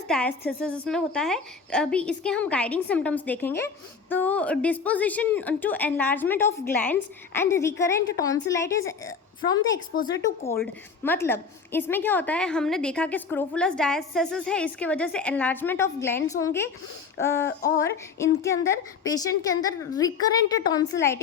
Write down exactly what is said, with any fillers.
Diathesis इसमें होता है। अभी इसके हम गाइडिंग सिम्टम्स देखेंगे। तो disposition to enlargement of glands and recurrent tonsillitis from the exposure to cold. मतलब इसमें क्या होता है, हमने देखा कि स्क्रोफुलस डायस्थेसिस है, इसके वजह से एनलार्जमेंट ऑफ ग्लैंड्स होंगे और इनके अंदर पेशेंट के अंदर रिकरेंट टॉन्सिलाइटिस